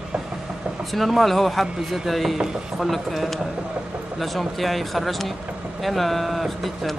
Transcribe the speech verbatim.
سي نورمال هو حب زاد يقول لك لاجون تاعي خرجني، انا خديت